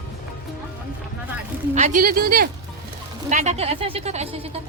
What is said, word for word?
आजीला देऊ दे. दादा कर असं असं कर असं असं कर